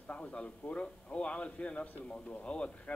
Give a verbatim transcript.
استحوذ على الكوره، هو عمل فينا نفس الموضوع، هو تخلى